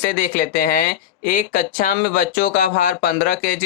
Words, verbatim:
से देख लेते हैं। एक कक्षा में बच्चों का भार पंद्रह केजी